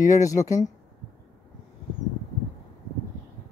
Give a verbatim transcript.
Interior is looking.